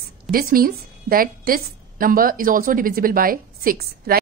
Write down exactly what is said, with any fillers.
This means that this number is also divisible by six, right?